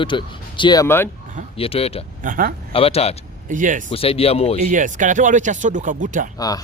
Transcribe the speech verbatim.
chairman ye Toyota abatata yes kusaidia moyo yes kalate waliwo kya sodo kaguta.